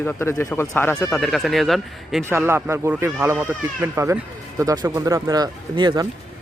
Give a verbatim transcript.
দপ্তরে যে সকল স্যার আছে তাদের কাছে নিয়ে যান, ইনশাআল্লাহ আপনার গরুটির ভালো মতো ট্রিটমেন্ট পাবেন। তো দর্শক বন্ধুরা আপনারা নিয়ে যান।